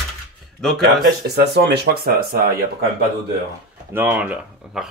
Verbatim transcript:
Donc, euh, après, ça sent, mais je crois que ça, ça, y a quand même pas d'odeur. Non, là,